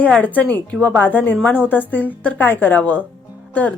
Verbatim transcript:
अडचणी किंवा बाधा निर्माण होत असतील तर काय करावं? तर